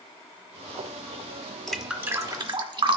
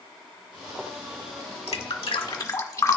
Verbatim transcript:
(no speech)